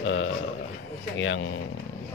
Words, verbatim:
uh, yang